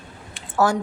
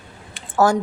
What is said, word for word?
on